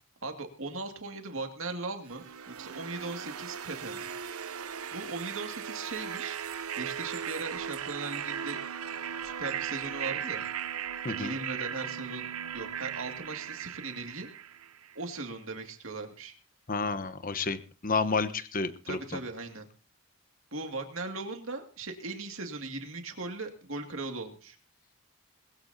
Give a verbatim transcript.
Abi on altı on yedi Wagner Love mı? Yoksa on yedi on sekiz Pepe mi? Bu on yedi on sekiz şeymiş. Beşiktaş'ın bir ara Şampiyonlar Ligi'nde süper bir sezonu vardı ya. Yenilmeden her sezon yok. Yani altı maçta sıfır yenilgi. O sezon demek istiyorlarmış. Ha, o şey. Namağlup çıktı Tabii gruptan. tabii aynen. Bu Wagner Love'un da şey en iyi sezonu yirmi üç golle gol kralı olmuş.